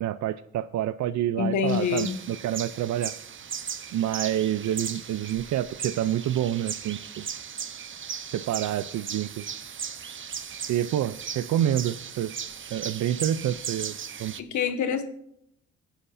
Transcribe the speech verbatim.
né? A parte que tá fora pode ir lá Entendi. e falar, tá, não quero mais trabalhar. Mas eles, eles não querem, porque tá muito bom, né? Assim, tipo, separar esses vínculos. E, pô, recomendo. É, é bem interessante isso aí. Que é interessante.